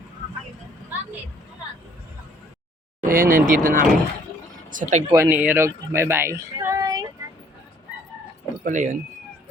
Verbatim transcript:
Ayan, nandito namin sa tagpuan ni Irog. Bye-bye. Bye. Ano pala yun?